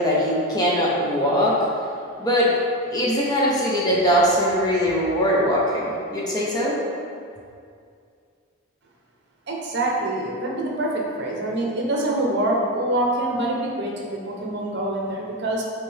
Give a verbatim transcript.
that you cannot walk, but it's the kind of city that doesn't really reward walking. You'd say so? Exactly. That'd be the perfect phrase. I mean, it doesn't reward walking, but it'd be great to be Pokemon Go in there because